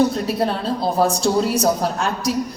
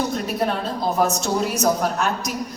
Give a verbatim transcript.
critical ആണ് of our stories, of our acting.